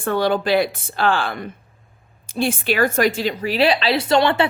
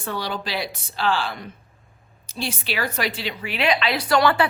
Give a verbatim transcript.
a little bit um, scared, so I didn't read it. I just don't want that